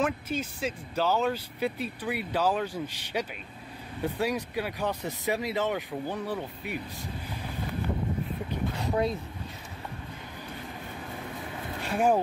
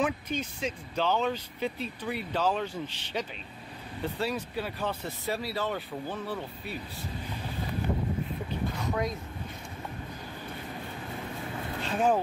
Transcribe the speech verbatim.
twenty-six dollars, fifty-three dollars in shipping. The thing's gonna cost us seventy dollars for one little fuse. Freaking crazy. I gotta